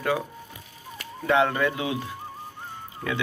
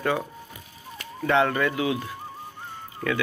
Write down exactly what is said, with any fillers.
तो डाल रहे दूध।